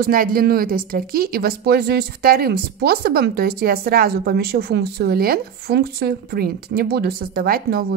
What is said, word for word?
узнать длину этой строки и воспользуюсь вторым способом, то есть я сразу помещу функцию len в функцию print, не буду создавать новую